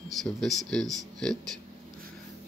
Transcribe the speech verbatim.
So this is it.